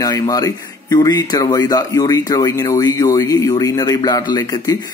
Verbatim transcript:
ആയി മാറി യൂറീറ്റർ വഴി ഇതാ യൂറീറ്റർ വഴി ഇങ്ങനെ ഒഴുകി ഒഴുകി യൂറിനറി ബ്ലാഡറിലേക്ക് എത്തി